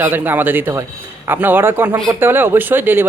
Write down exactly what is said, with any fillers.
টাকা কিন্তু আমাদের দিতে হয়। আপনার অর্ডার কনফার্ম করতে হলে অবশ্যই ডেলিভারি